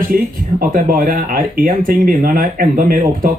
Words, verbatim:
slik at det bare er én ting vinneren er enda mer opptatt